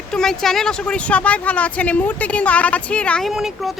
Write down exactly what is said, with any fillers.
To my channel, আশা করি সবাই ভালো আছেন। এই মুহূর্তে কিন্তু আছি রাহিমণি ক্লথ